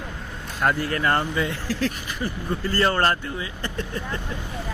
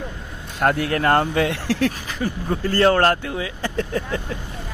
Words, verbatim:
शादी के नाम पे गोलियां उड़ाते हुए